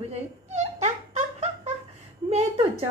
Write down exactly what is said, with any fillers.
मैं तो